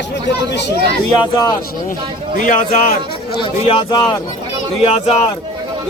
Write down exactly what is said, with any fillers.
দুই হাজার দুই হাজার দুই হাজার দুই হাজার